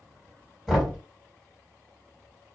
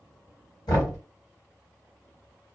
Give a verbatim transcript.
(no speech)